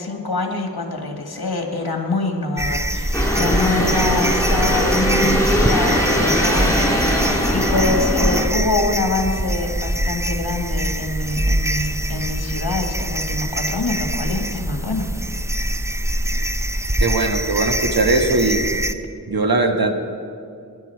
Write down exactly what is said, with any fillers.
cinco años y cuando regresé era muy innovador. Y pues eh, hubo un avance bastante grande en mi, en mi, en mi ciudad estos últimos cuatro años, lo cual es, es muy bueno. Qué bueno, qué bueno escuchar eso y yo la verdad